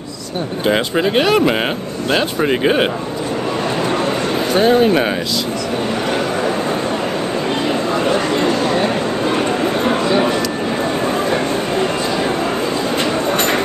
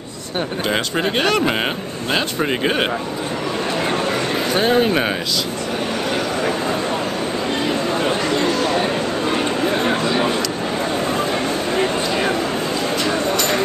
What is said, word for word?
That's pretty good, man. That's pretty good. Very nice.